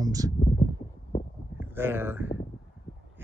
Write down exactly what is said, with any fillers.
there.